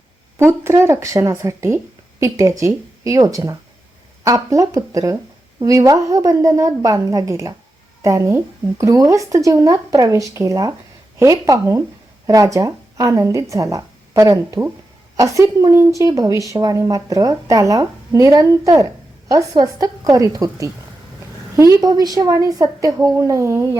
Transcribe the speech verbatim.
पुत्र रक्षणासाठी पित्याची योजना. आपला पुत्र विवाह बंधनात बांधला गेला, त्याने गृहस्थ जीवनात प्रवेश केला हे पाहून राजा आनंदित झाला. परंतु असित मुनींची भविष्यवाणी मात्र त्याला निरंतर अस्वस्थ करीत होती. ही भविष्यवाणी सत्य होऊ नये